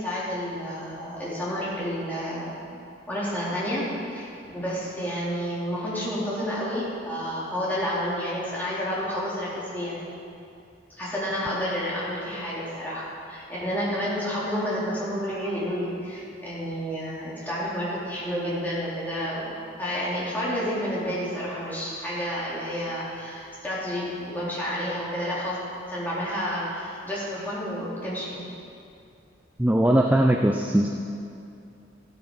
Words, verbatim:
ساعات ال السمر ال وأنا في سنة تانية، بس يعني ما كنتش منتظمة أوي، فهو ده اللي عملني يعني، بس أنا عايزة بعد ما أخلّص أركّز فيه يعني. حاسة إن أنا هاقدر أعمل فيه حاجة الصراحة، لإن أنا كمان صحابي هُم ذات نفسهم هُم اللي جايين يقولوا لي إن أنتِ بتعرفي تماركتي حلو جدًا وكده، فيعني الحوار لذيذ بالنسبة لي الصراحة، مش حاجة اللي هي strategy وبامشي عليها وكده، لأ خالص أنا باعملها just for fun وبتمشي. هو أنا فاهمِك بس